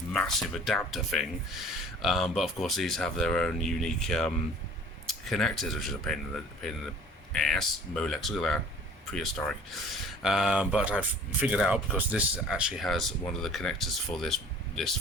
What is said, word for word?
massive adapter thing. Um, but of course, these have their own unique um, connectors, which is a pain in the pain in the ass. Molex, look at that, prehistoric. Um, but I've figured out, because this actually has one of the connectors for this this